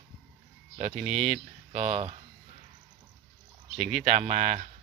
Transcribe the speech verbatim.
แล้วทีนี้ก็สิ่งที่ตามมา